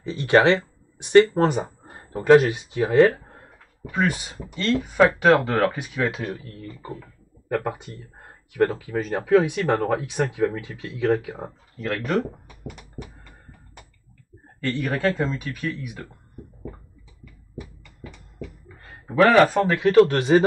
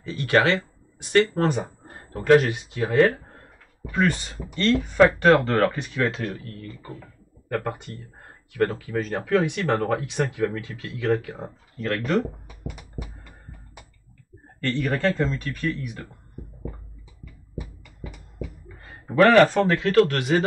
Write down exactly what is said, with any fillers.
Et i carré, c'est moins un. Donc là, j'ai ce qui est réel, plus i facteur de... Alors, qu'est-ce qui va être i, la partie qui va donc imaginaire pure ici, ben, on aura x un qui va multiplier y un, y deux, et y un qui va multiplier x deux. Voilà la forme d'écriture de z un.